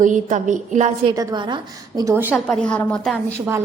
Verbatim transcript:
ఈ తవ్వి ఇలా చేయటం ద్వారా మీ దోషాలు పరిహారం అవుతాయి, అన్ని శుభాలు